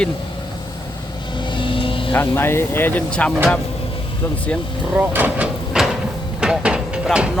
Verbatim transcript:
ข้างในแอร์เย็นฉ่ำครับเครื่องเสียงเพราะปรับ